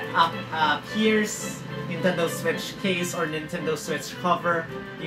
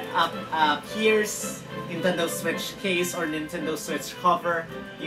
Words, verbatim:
uh, uh, here's Nintendo Switch case or Nintendo Switch cover.